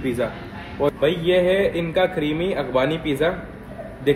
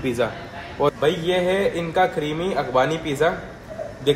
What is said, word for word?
Pizza. और भाई ये है इनका क्रीमी अफगानी पिज़्ज़ा।